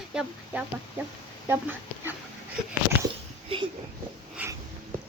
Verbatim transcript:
Yapma yapma yapma yapma.